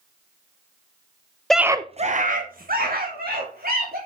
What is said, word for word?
(no speech)